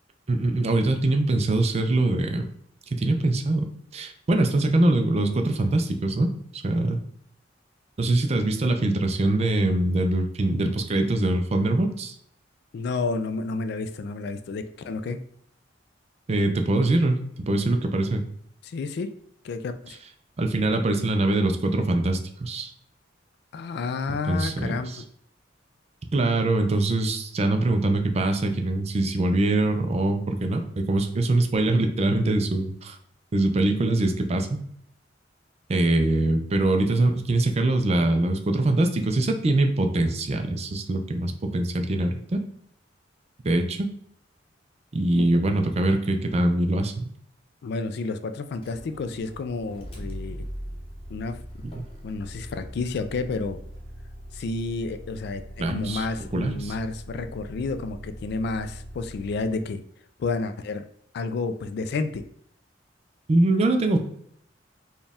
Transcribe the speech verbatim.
Mm, mm, Ahorita tienen pensado hacer lo de... ¿Qué tienen pensado? Bueno, están sacando lo- los Cuatro Fantásticos, ¿no? O sea, no sé si te has visto la filtración de, del, fin- del postcréditos de los Thunderbolts. No, no, me- no me la he visto, no me la he visto. ¿De qué? ¿Qué? Eh, te puedo decir, ¿no? Te puedo decir lo que aparece. Sí, sí. ¿Qué, qué? Al final aparece la nave de los Cuatro Fantásticos. Ah, caramba. Entonces, claro, entonces ya andan preguntando qué pasa, quién, si, si volvieron o por qué no. Eh, Como es, es un spoiler literalmente de su, de su película, si es que pasa. Eh, pero ahorita sa- quieren sacar los, la- los Cuatro Fantásticos. Esa tiene potencial, eso es lo que más potencial tiene ahorita, de hecho. Y bueno, toca ver qué, qué tan bien lo hacen. Bueno, sí, Los Cuatro Fantásticos sí es como eh, una, bueno, no sé si es franquicia o qué, pero sí, eh, o sea, es como Claros, más, populares. más recorrido, como que tiene más posibilidades de que puedan hacer algo pues decente. Mm, Yo no tengo.